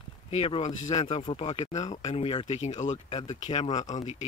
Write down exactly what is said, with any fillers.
Hey everyone, this is Anton for Pocket Now, and we are taking a look at the camera on the